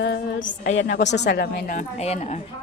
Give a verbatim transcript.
Ayan ako sa salamin, oh. Ayan, oh.